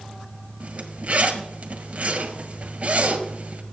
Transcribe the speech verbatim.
(no speech)